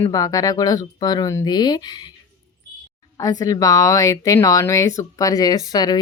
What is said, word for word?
బగారా కూడా సూపర్ ఉంది. అసలు బావ అయితే నాన్ వెజ్ సూపర్ చేస్తారు.